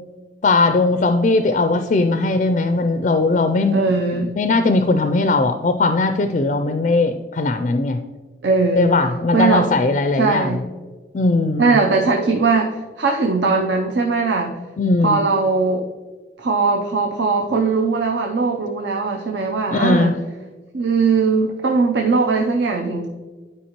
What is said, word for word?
ป่าดงซอมบี้ไปเอาวัคซีนมาให้ได้ไหมมันเราเราไม่เออไม่น่าจะมีคนทำให้เราอ่ะเพราะความน่าเชื่อถือเรามันไม่ขนาดนั้นไงเออใช่ป่ะมันไม่ต้องอาหรอกศัยหลายใช่ ๆอย่างอืมนั่นแหละแต่ฉันคิดว่าถ้าถึงตอนนั้นใช่ไหมล่ะอืมพอเราพอพอพอคนรู้แล้วอะโลกรู้แล้วอะใช่ไหมว่าเอออ่าคือต้องเป็นโรคอะไรสักอย่างถึง